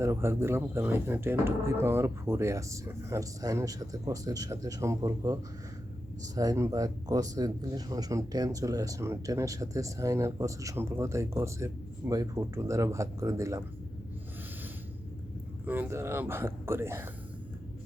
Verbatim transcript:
তেরো ভাগ দিলাম, কারণ এখানে টেন টু দি পাওয়ার ফোরে আসছে। আর সাইনের সাথে কসের সাথে সম্পর্ক, সাইন বা কসে দিলে সমান সমান টেন চলে আসছে, মানে টেনের সাথে সাইন আর কসের সম্পর্ক, তাই কসে বাই ফোর টু দ্বারা ভাগ করে দিলাম, দ্বারা ভাগ করে